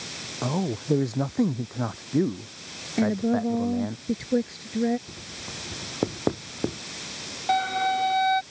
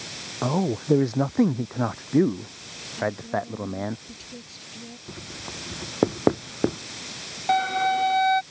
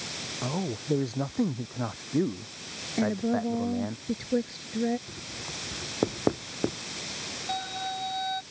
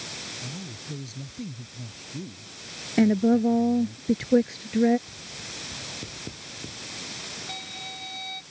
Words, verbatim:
Oh, there is nothing he cannot do, cried the fat little man. Betwixt dread...